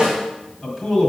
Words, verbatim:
a pool